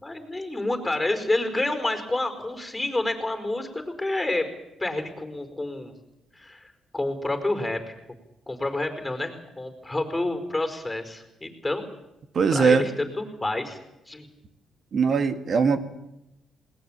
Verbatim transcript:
Mas nenhuma, cara. Eles, eles ganham mais com, a, com o single, né? Com a música do que perde com, com, com o próprio rap. Com o próprio rap não, né? Com o próprio processo. Então, Pois pra eles é, tanto faz. nós, é uma.